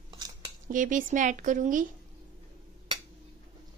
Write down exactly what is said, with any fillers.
ये भी इसमें ऐड करूंगी।